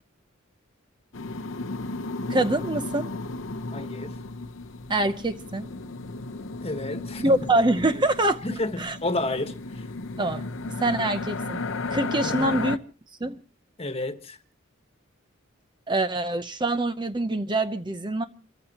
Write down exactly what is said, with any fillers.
Kadın mısın? Hayır. Erkeksin. Evet. Yok, hayır. O da hayır. Tamam. Sen erkeksin. kırk yaşından büyük müsün? Evet. Ee, şu an oynadığın güncel bir dizin var.